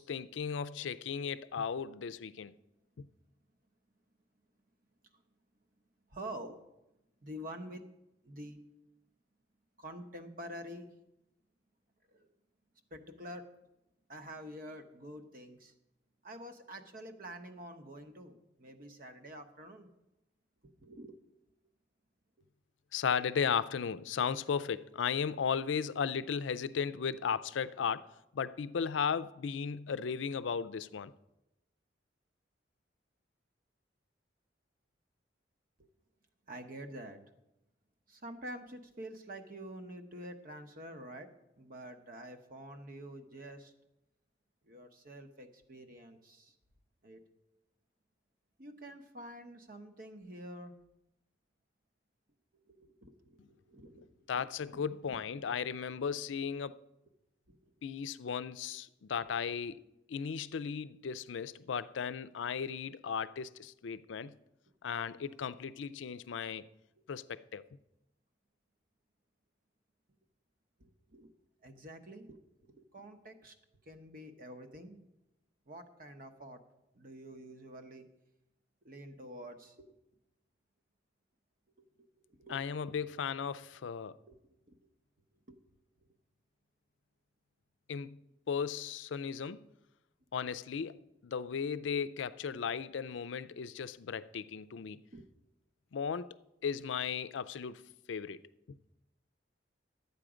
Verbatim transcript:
Thinking of checking it out this weekend. Oh, the one with the contemporary spectacular. I have heard good things. I was actually planning on going to maybe Saturday afternoon. Saturday afternoon sounds perfect. I am always a little hesitant with abstract art, but people have been raving about this one. I get that. Sometimes it feels like you need to a transfer, right? But I found you just yourself experience it. You can find something here. That's a good point. I remember seeing a piece once that I initially dismissed, but then I read artist statements and it completely changed my perspective. Exactly. Context can be everything. What kind of art do you usually lean towards? I am a big fan of uh, impersonism. Honestly, the way they capture light and moment is just breathtaking to me. Mont is my absolute favorite.